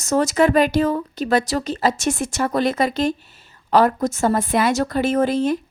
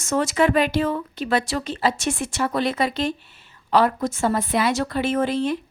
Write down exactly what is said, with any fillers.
सोच कर बैठे हो कि बच्चों की अच्छी शिक्षा को लेकर के और कुछ समस्याएं जो खड़ी हो रही हैं?